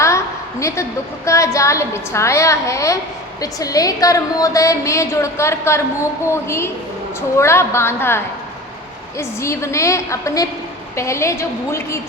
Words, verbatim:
नित दुख का जाल बिछाया है, पिछले कर्मोदय में जुड़कर कर्मों को ही छोड़ा बांधा है। इस जीव ने अपने पहले जो भूल की